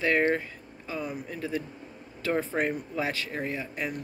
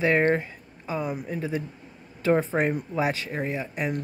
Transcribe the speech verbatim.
there um, into the door frame latch area, and